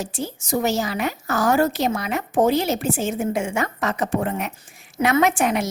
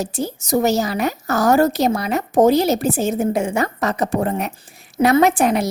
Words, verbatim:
வச்சு சுவையான ஆரோக்கியமான பொரியல் எப்படி செய்கிறதுன்றது தான் பார்க்க போகிறோங்க. நம்ம சேனல்